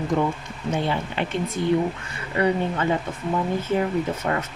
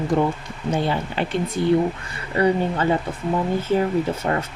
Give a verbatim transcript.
growth na yan. I can see you earning a lot of money here with the Four of